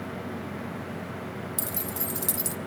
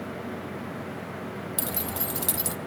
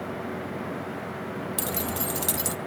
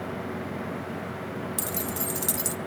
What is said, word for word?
(no speech)